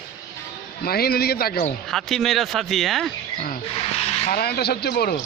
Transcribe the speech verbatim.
মাহি এদিকে তাকাও। হাতি মেরা সাথী। হ্যাঁ, ফারানটা সবচেয়ে বড়।